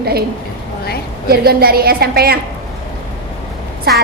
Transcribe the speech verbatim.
Dahin, boleh. Jargon dari S M P-nya. Saat